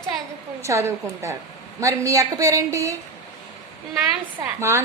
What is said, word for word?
చదువుకుంటారు. మరి మీ అక్క పేరేంటి? మానస.